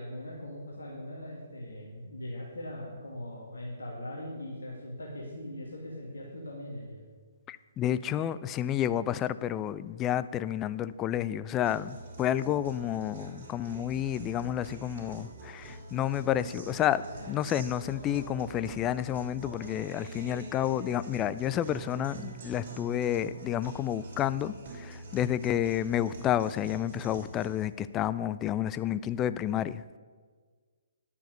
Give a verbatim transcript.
Alguna cosa, alguna este, llegaste a como a entablar y, y resulta que sí, y eso te sentías tú también ella. De hecho, sí me llegó a pasar, pero ya terminando el colegio. O sea, fue algo como, como muy, digámoslo así, como no me pareció. O sea, no sé, no sentí como felicidad en ese momento porque al fin y al cabo, digamos, mira, yo a esa persona la estuve, digamos, como buscando desde que me gustaba. O sea, ya me empezó a gustar desde que estábamos, digámoslo así, como en quinto de primaria.